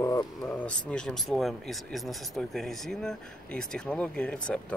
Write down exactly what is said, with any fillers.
с нижним слоем из износостойкой резины и с технологией рецепта.